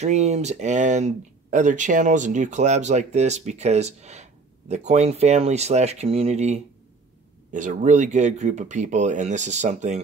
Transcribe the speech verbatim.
streams and other channels and do collabs like this, because the Coin family slash community is a really good group of people, and this is something